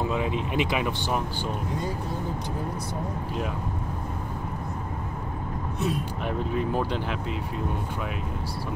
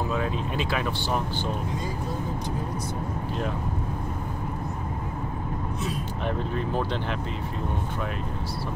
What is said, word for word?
or any any kind of song. So any kind of Tibetan song? Yeah. I will be more than happy if you try some